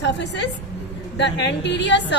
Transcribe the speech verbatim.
surfaces. The anterior surface